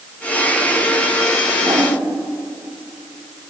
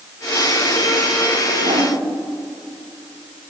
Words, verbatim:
(no speech)